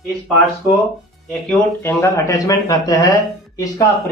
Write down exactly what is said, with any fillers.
इस पार्ट्स को acute angle attachment कहते हैं। इसका